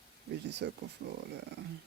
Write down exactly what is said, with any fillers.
Vedi sacco flora.